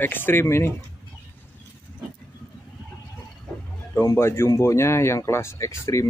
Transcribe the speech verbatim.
Ekstrim ini. Domba jumbonya yang kelas ekstrim.